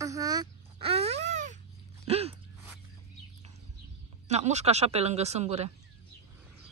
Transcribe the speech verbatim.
Aha. Ah. Na, mușcă așa pe lângă sâmbure.